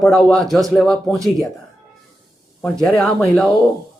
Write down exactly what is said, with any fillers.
પડાવવા જસ લેવા પહોંચી ગયા હતા, પણ જ્યારે આ મહિલાઓ